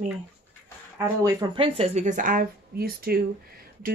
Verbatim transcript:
me out of the way from Princess, because I used to